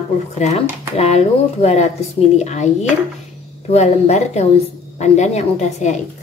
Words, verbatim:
puluh gram, lalu dua ratus mililiter air, dua lembar daun pandan yang udah saya ikat.